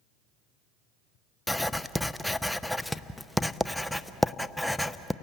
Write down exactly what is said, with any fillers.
(no speech)